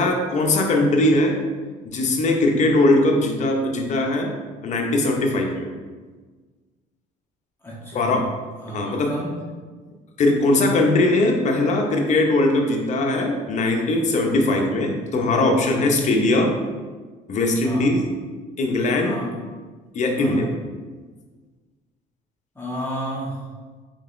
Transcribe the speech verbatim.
कौन सा कंट्री है जिसने क्रिकेट वर्ल्ड कप जीता जीता है नाइनटीन सेवेंटी फाइव में? अच्छा हाँ मतलब कौन सा कंट्री ने पहला क्रिकेट वर्ल्ड कप जीता है नाइनटीन सेवेंटी फाइव में? तुम्हारा ऑप्शन है ऑस्ट्रेलिया, वेस्ट इंडीज, इंग्लैंड या इंडिया।